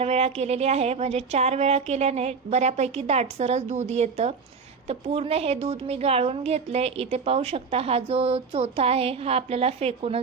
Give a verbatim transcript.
वेळा केलेली आहे, म्हणजे चार वेळा केल्याने बऱ्यापैकी दाटसरच दूध येतं. तर पूर्ण हे दूध मी गाळून घेतले. इथे पाहू शकता हा जो चोथा आहे हा आपल्याला फेकूनच